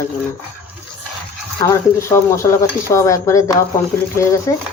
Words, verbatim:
লাগবে না। আমার কিন্তু সব মশলাপাতি সব একবারে দেওয়া কমপ্লিট হয়ে গেছে।